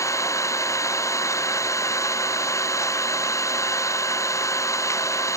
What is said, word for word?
(no speech)